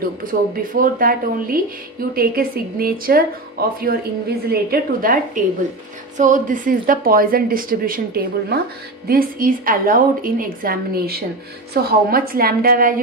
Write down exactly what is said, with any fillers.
So before that only you take a signature of your invigilator to that table. So this is the poison distribution table, ma. This is allowed in examination. So how much lambda value